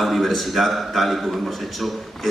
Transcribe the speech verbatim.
La universidad, tal y como hemos hecho,